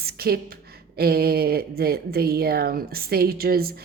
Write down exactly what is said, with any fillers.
skip uh, the, the um, stages